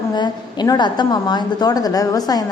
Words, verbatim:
என்னோட அத்தை மாமா இந்த தோட்டத்தில் விவசாயம்